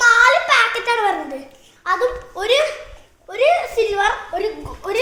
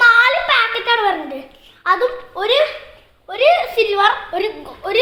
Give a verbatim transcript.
നാല് പാക്കറ്റാണ് വരുന്നത്. അതും ഒരു ഒരു സിൽവർ, ഒരു ഒരു